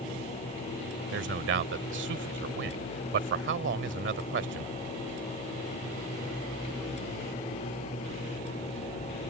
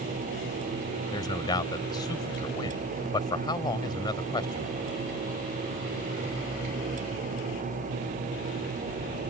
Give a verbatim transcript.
There's no doubt that the Sufis will win, but for how long is another question.